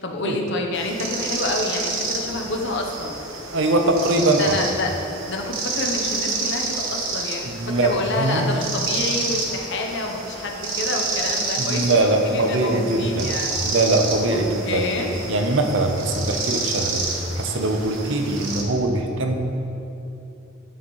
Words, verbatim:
طب قول لي طيب يعني انت كده حلو قوي، يعني انت كده شبه جوزها اصلا. ايوه تقريبا. ده انا ده, ده انا كنت فاكره ان مش الناس كلها كده اصلا، يعني فاكره بقول لها لا ده مش طبيعي واستحاله ومفيش حد كده والكلام ده كويس. لا لا طبيعي جدا. يعني. لا لا طبيعي جدا. ايه؟ يعني مثلا بس بحكي لك شغله، هسه لو قلتي لي انه هو بيهتم